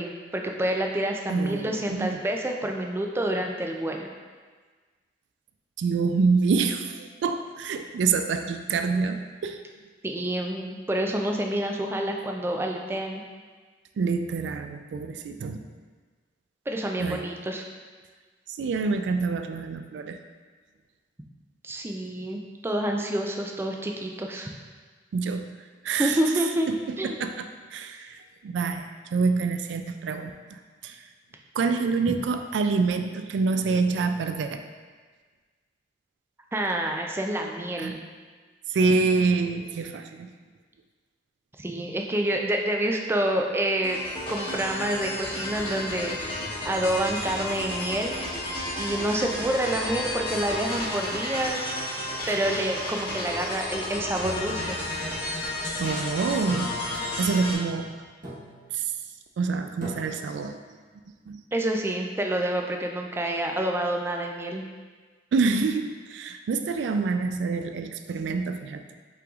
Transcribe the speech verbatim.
porque puede latir hasta mil Mm, doscientas veces por minuto durante el vuelo. Dios mío, esa taquicardia, Y mm, por eso no se miran sus alas cuando aletean, literal, pobrecito. pero son bien Ay, bonitos. sí, a mí me encanta verlo en las flores. Sí, todos ansiosos, todos chiquitos. Yo. Vale, yo voy con la siguiente pregunta. ¿Cuál es el único alimento que no se echa a perder? Ah, esa es la miel. Sí, qué fácil. Sí, es que yo ya, ya he visto eh, con programas de cocina en donde adoban carne en miel y no se pudre la miel porque la dejan por días, pero le, como que le agarra el, el sabor dulce. Oh, eso es como, o sea, cómo será el sabor. Eso sí, te lo debo porque nunca he adobado nada en miel. No estaría mal hacer el, el experimento, fíjate.